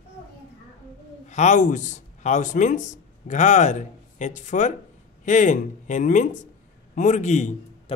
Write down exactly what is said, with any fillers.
House. House means घर. H for hen. Hen means मुर्गी.